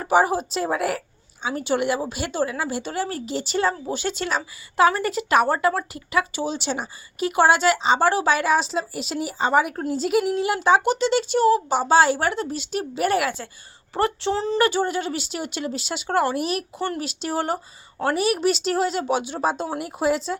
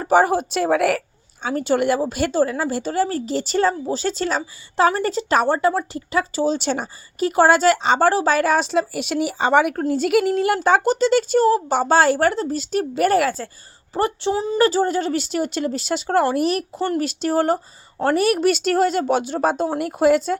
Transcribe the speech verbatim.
তারপর হচ্ছে এবারে আমি চলে যাব ভেতরে। না ভেতরে আমি গেছিলাম, বসেছিলাম, তো আমি দেখছি টাওয়ারটা আমার ঠিকঠাক চলছে না, কি করা যায়। আবারও বাইরে আসলাম, এসে নিয়ে আবার একটু নিজেকে নিয়ে নিলাম। তা করতে দেখছি ও বাবা এবারে তো বৃষ্টি বেড়ে গেছে, প্রচণ্ড জোরে জোরে বৃষ্টি হচ্ছিলো। বিশ্বাস করো অনেকক্ষণ বৃষ্টি হলো, অনেক বৃষ্টি হয়েছে, বজ্রপাতও অনেক হয়েছে।